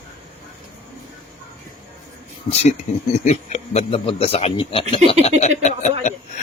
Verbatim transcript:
Ba't napunta sa kanya?